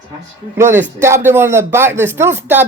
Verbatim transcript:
No, they stabbed him on the back. They still stabbed